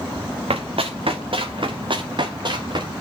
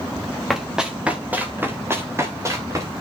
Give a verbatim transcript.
(no speech)